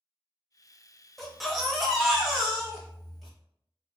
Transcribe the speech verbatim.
(no speech)